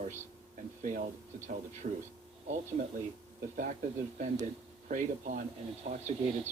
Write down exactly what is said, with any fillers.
and failed to tell the truth. Ultimately, the fact that the defendant preyed upon an intoxicated